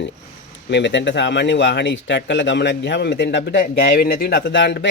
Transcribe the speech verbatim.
මේ මෙතෙන්ට සාමාන්‍යයෙන් වාහනේ ස්ටාර්ට් කරලා ගමනක් ගියාම මෙතෙන්ට අපිට ගෑවෙන්නේ නැති වෙන්න අත දාන්න බෑ.